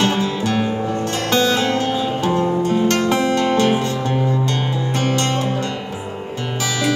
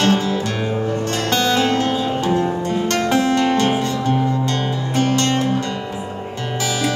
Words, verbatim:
(no speech)